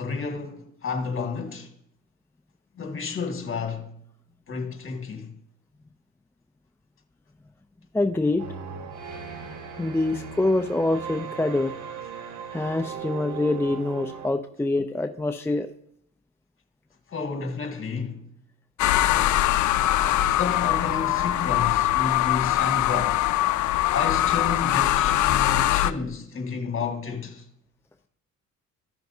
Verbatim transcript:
real handle on it. The visuals were breathtaking. Agreed. The score was also incredible. Hans Zimmer really knows how to create atmosphere. Oh, definitely. That opening sequence with the soundtrack, I still get chills thinking about it.